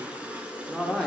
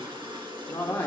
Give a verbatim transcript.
All right.